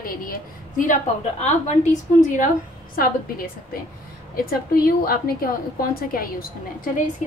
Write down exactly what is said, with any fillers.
ले ली है। जीरा पाउडर, आप वन टीस्पून जीरा साबुत भी ले सकते हैं, इट्स अप टू यू, आपने क्या कौन सा क्या यूज करना है। चलिए इसकी